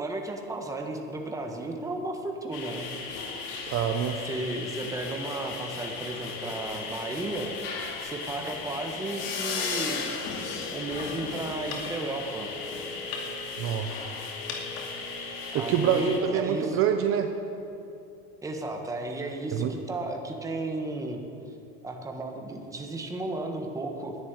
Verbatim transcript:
O é que as passagens para o Brasil dão uma fortuna, né? Ah, você, você pega uma passagem, por exemplo, para Bahia, você paga quase que o mesmo para ir para a Europa. Nossa. Porque o Brasil também é muito isso. grande, né? Exato, aí é isso é muito... que, tá, que tem acabado desestimulando um pouco